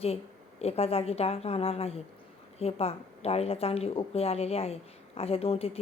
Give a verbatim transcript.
जे एका जागी डाळ राहणार नाही. हे पहा, डाळीला चांगली उकळी आलेली आहे. असे दोन ते तीन